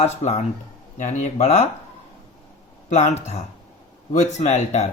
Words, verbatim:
Large plant, यानी एक बड़ा प्लांट था। With smelter,